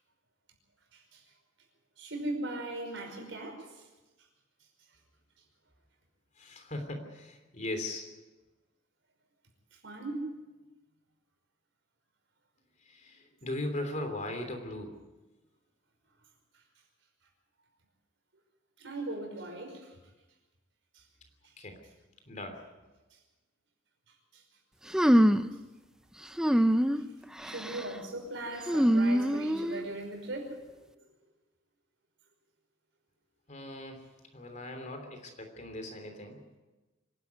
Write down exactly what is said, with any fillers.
Should we buy matching cats? Yes, Fun. do you prefer white or blue? I'll go with white. Okay, done. Hmm. Hmm. Should we also plan a surprise for each other Hmm. during the trip? Hmm, well, I am not expecting this anything.